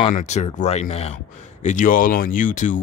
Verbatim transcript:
monitored right now. And you're all on YouTube.